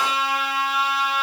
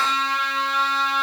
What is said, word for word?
(no speech)